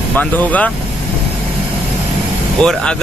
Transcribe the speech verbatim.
बंद होगा। और अगर